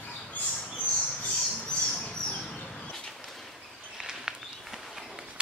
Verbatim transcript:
(no speech)